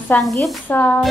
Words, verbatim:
Samgyeopsal.